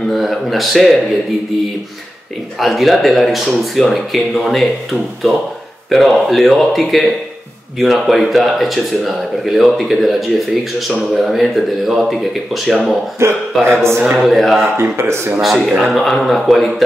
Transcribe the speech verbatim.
una serie di, di al di là della risoluzione, che non è tutto, però le ottiche di una qualità eccezionale, perché le ottiche della G F X sono veramente delle ottiche che possiamo paragonarle a impressionanti, sì, hanno, hanno una qualità